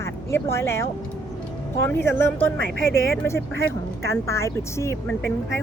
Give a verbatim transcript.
เรียบร้อยแล้วพร้อมที่จะเริ่มต้นใหม่ไพ่เดทไม่ใช่ไพ่ของการตายปิดชีพมันเป็นไพ่